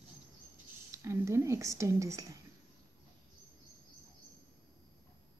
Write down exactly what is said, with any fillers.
and then extend this line.